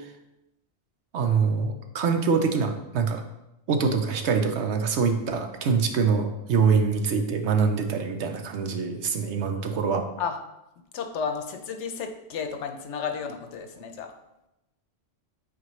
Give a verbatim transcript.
あの、環境的な、なんか、音とか光とか、なんかそういった建築の要因について学んでたりみたいな感じですね、今のところは。あ、ちょっとあの設備設計とかにつながるようなことですね、じゃあ。